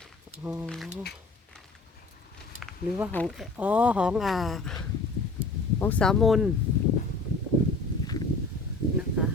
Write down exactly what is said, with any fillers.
อ๋อหรือว่าของอ๋อของอ่าของสามมนนะคะ